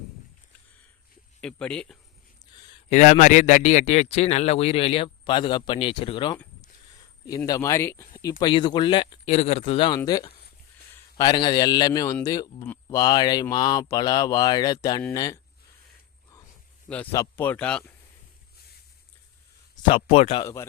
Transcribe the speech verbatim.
இப்படி இதே மாதிரியே தட்டி கட்டி வச்சு நல்ல உயிர் வேலியாக பாதுகாப்பு பண்ணி வச்சுருக்குறோம். இந்த மாதிரி இப்போ இதுக்குள்ளே இருக்கிறது தான் வந்து பாருங்கள், அது எல்லாமே வந்து வாழை, மா, பலா, வாழை, தென்னை, சப்போட்டா சப்போட்டா அது பாருங்கள்.